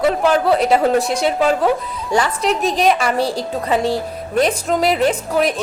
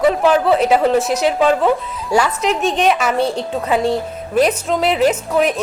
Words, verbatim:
পর্ব এটা হলো শেষের পর্ব। লাস্টের দিকে আমি একটুখানি রেস্ট রুমে রেস্ট করে